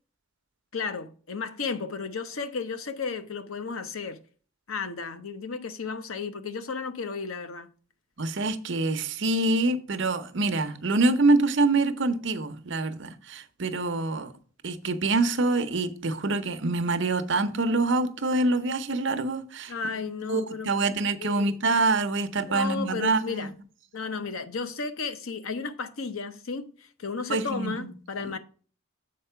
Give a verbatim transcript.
Claro, es más tiempo, pero yo sé que yo sé que, que lo podemos hacer. Anda, di- dime que sí vamos a ir, porque yo sola no quiero ir, la verdad. O sea, es que sí, pero mira, lo único que me entusiasma es ir contigo, la verdad. Pero es que pienso y te juro que me mareo tanto en los autos, en los viajes largos. Ay, no, pero Pucha, voy a ¿por tener que qué? vomitar, voy a estar para la No, pero embarrada. mira, no, no, mira, yo sé que si hay unas pastillas, ¿sí? Que uno se Pues sí. toma para el mareo.